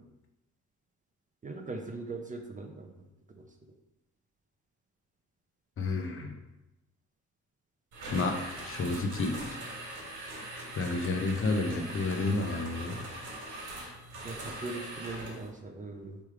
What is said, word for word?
嫌だったりするやつなんだろうなってますけど。うん。まあ、正直、ラグジュアリーカードでやって言われるのはやめよう。